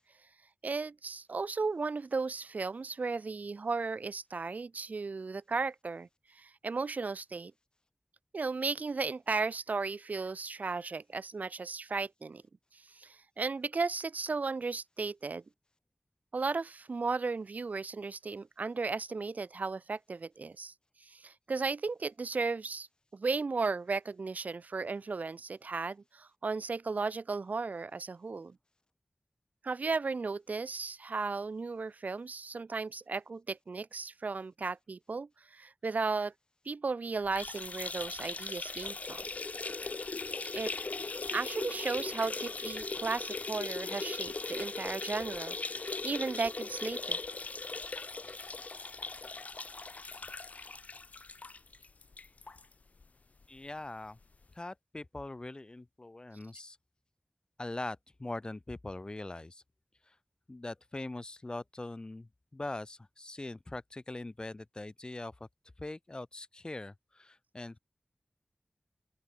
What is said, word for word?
It's also one of those films where the horror is tied to the character, emotional state, you know, making the entire story feels tragic as much as frightening. And because it's so understated, a lot of modern viewers understa- underestimated how effective it is. Because I think it deserves way more recognition for influence it had on psychological horror as a whole. Have you ever noticed how newer films sometimes echo techniques from cat people without people realizing where those ideas came from? It actually shows how deeply classic horror has shaped the entire genre, even decades later. Yeah, cat people really influence a lot more than people realize. That famous Lawton bus scene practically invented the idea of a fake out scare, and